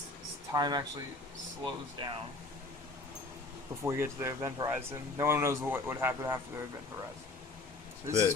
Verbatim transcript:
time actually slows down before we get to the event horizon. No one knows what would happen after the event horizon. So this the, is